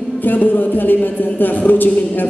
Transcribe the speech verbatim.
kabura kalimatan takhruju min